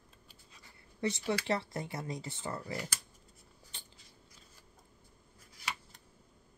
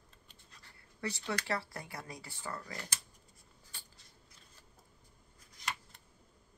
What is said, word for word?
Which book y'all think I need to start with?